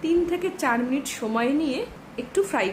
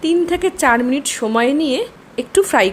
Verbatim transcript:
তিন থেকে চার মিনিট সময় নিয়ে একটু ফ্রাই